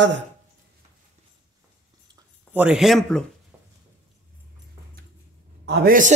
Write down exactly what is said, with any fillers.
Por ejemplo, a veces